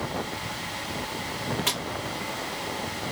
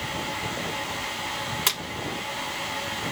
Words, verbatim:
(no speech)